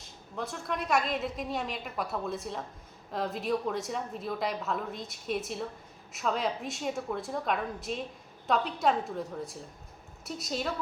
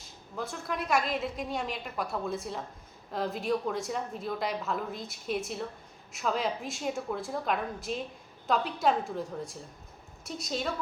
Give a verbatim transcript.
বছর খানেক আগে এদেরকে নিয়ে আমি একটা কথা বলেছিলাম, ভিডিও করেছিলাম, ভিডিওটায় ভালো রিচ খেয়েছিল, সবাই অ্যাপ্রিসিয়েটও করেছিল, কারণ যে টপিকটা আমি তুলে ধরেছিলাম ঠিক সেই রকম